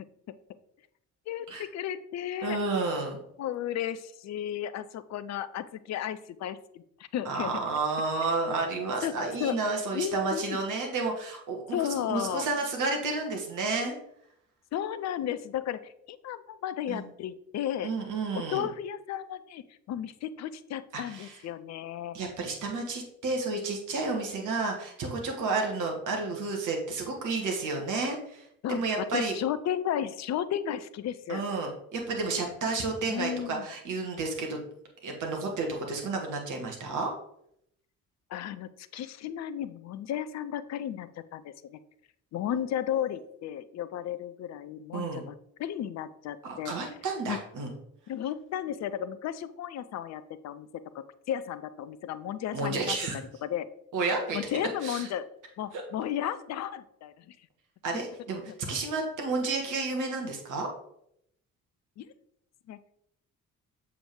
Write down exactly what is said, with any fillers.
言ってくれうて、ん。もう嬉しい。あそこの小豆アイス大好きみたいなね。ああ、あります。あ、いいな、そういう下町のね。でも、お、そ息子、息子さんがう。継がれてるんですね。そうなんです。だから今もまだうん、やっていうん、て、お豆腐うん。屋さんはね、もう店閉じちゃったんですよね。やっぱり下町ってそういうちっちゃいお店がちょこちょこあるの、ある風情ってすごくいいですよね。でもそう、やっぱ私商り、店街、商店街好きです。うん。やっぱでもシャッター商店街とかうん。言うんですけど、やっぱ残ってるとこって少なくなっちゃいました？あの、月島にもんじゃ屋さんばっかりになっちゃったんですよね。もんじゃ通りって呼ばれるぐらいもんじゃばうん。っかりになっちゃっあ、変て、わったんだ。うで、ん。変わったんですよ。だから昔本屋さんをやってたお店とか、靴屋さんだったお店がもんじゃ屋さんもんじゃ焼き。になってたりとかで、おやみもう全たいな。部もんじゃ、もう、もうやだみたいなね。あれでも月島ってもんじゃ焼きが有名なんですか？言うんですね。